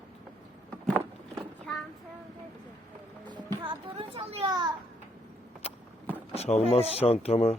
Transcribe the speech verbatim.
Çantamı çalıyor. Çalmaz çantamı.